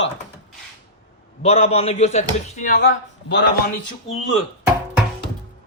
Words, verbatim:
Barabanını gösterip kitin yağa. Barabanın içi ullu.